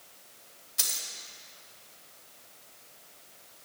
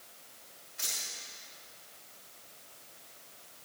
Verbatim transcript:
(no speech)